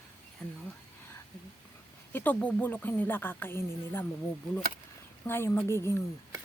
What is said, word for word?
Yan o. Ito bubulok nila, kakainin nila, mabubulok. Ngayon magiging